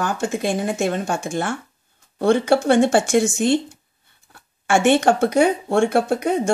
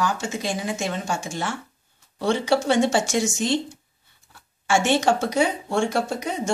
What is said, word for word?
ஆப்பத்துக்கு என்னென்ன தேவைன்னு பார்த்துடலாம். ஒரு கப் வந்து பச்சரிசி, அதே கப்புக்கு ஒரு கப்புக்கு